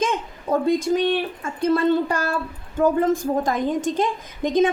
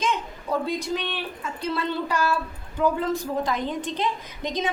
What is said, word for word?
ठीक है। और बीच में आपके मन मुटाव प्रॉब्लम्स बहुत आई हैं, ठीक है, लेकिन अब